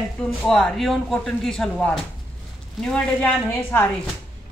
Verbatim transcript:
Rayon cotton की salwar, new design है सारे।